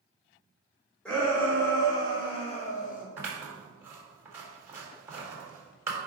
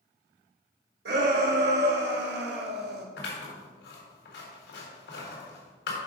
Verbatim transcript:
(no speech)